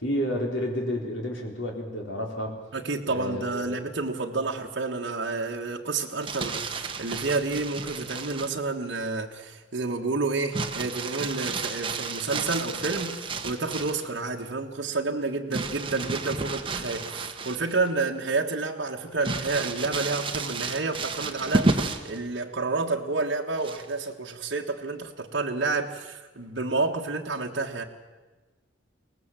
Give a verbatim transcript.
في ريد ريديمشن اتنين اكيد تعرفها. اكيد طبعا، ده لعبتي المفضله حرفيا. انا آه، قصه ارثر اللي فيها دي ممكن تتعمل مثلا، آه، زي ما بيقولوا ايه، آه، تتعمل في في مسلسل او فيلم وتاخد اوسكار عادي، فاهم؟ قصه جامده جدا جدا جدا فوق ما تتخيل. والفكره ان نهايات اللعبه، على فكره النهايه اللعبه ليها اكتر من نهايه، وبتعتمد على ال- قراراتك جوه اللعبه واحداثك وشخصيتك اللي انت اخترتها للاعب بالمواقف اللي انت عملتها يعني.